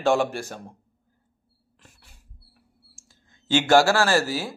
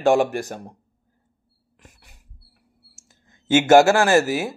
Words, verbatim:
Develop చేసాము. ఈ గగన్ అనేది